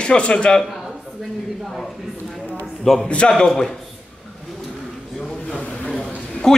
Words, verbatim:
Što sam za... Dobro. Za doboj.